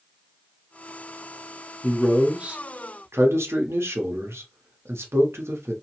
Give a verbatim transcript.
He rose, tried to straighten his shoulders, and spoke to the